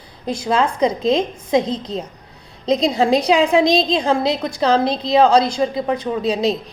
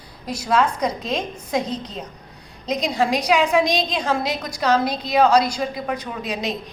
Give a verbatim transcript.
विश्वास करके सही किया। लेकिन हमेशा ऐसा नहीं है कि हमने कुछ काम नहीं किया और ईश्वर के ऊपर छोड़ दिया, नहीं।